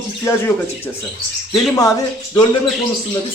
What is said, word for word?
ihtiyacı yok açıkçası. Deli Mavi dölleme konusunda bir